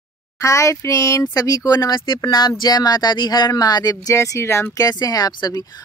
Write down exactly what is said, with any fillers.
Hi friends, सभी को नमस्ते, प्रणाम, जय माता दी, हर हर महादेव, जय श्री राम। कैसे हैं आप सभी?